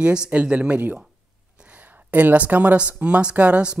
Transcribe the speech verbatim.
y es el del medio. En las cámaras más caras